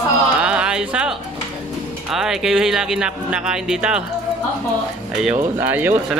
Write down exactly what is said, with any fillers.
Ah, ayos ho. Ay, kayo lagi na nakain dito. Opo. Ayun, ayos.